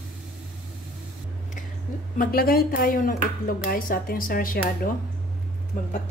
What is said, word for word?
Maglagay tayo ng itlog guys sa ating sarsyado. Magbati